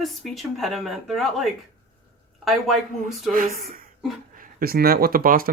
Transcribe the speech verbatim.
a speech impediment. They're not like, I like Woosters. Isn't that what the Boston